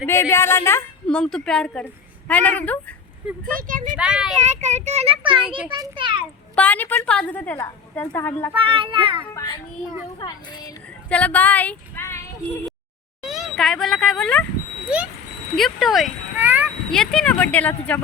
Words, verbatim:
Baby आला ना मग तू प्यार कर, है ना ऋतू? पाणी पण पाजू का त्याला, त्याला तहान लागतं. चला बाय. काय बोलला काय बोलला? गिफ्ट होय, येते ना बर्थडेला तुझ्या?